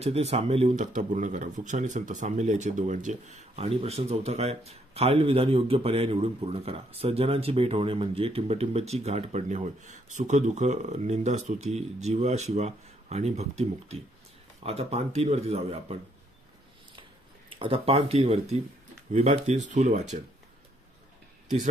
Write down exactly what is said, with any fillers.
ते साम्य लिहून तक्ता पूर्ण करा. वृक्ष आणि संत साम्य लिहायचे दोघांचे. आणि प्रश्न चौथा काय, खालील विधान योग्य पर्याय निवडून पूर्ण करा. सज्जनांची भेट होणे म्हणजे टिंबटिंबची गाठ पडणे होय. सुख दुःख, निंदा स्तुती, जीवा शिवा आणि भक्ती मुक्ती. आता पान तीन वरती जाऊया आपण. आता पान तीन वरती विभाग तीन स्थूल वाचन.